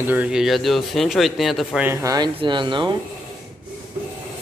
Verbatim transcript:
Aqui já deu cento e oitenta Fahrenheit, né não?